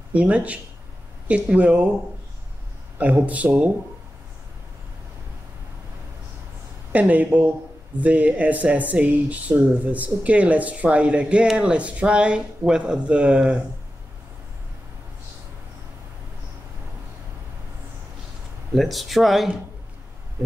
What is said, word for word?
image, it will, I hope so, enable the S S H service. Okay, let's try it again. Let's try with the let's try